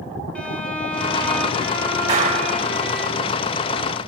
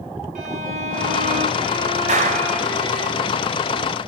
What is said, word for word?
(no speech)